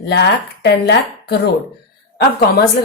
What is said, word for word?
Lakh, ten lakh, crore. अब commerce